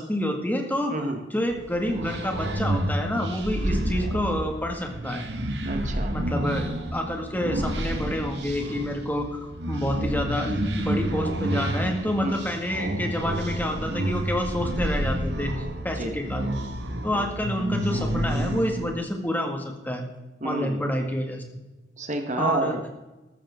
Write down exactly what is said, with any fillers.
होती है, तो जो एक गरीब घर का बच्चा होता है ना, वो भी इस चीज़ को पढ़ सकता है। अच्छा, मतलब अगर उसके सपने बड़े होंगे कि मेरे को बहुत ही ज़्यादा बड़ी पोस्ट पे जाना है, तो मतलब पहले के ज़माने में क्या होता था कि वो केवल सोचते रह जाते थे पैसे के कारण। तो आजकल उनका जो सपना है वो इस वजह से पूरा हो सकता है, ऑनलाइन पढ़ाई की वजह से। सही कहा। और